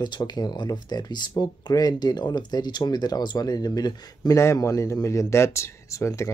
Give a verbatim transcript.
We're talking all of that. We spoke grand and all of that. He told me that I was one in a million. I mean, I am one in a million. That is one thing I